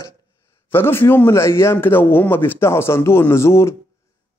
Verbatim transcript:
فجه في يوم من الايام كده وهم بيفتحوا صندوق النذور